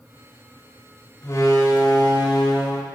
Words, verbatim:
(no speech)